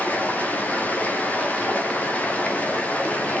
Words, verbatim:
(no speech)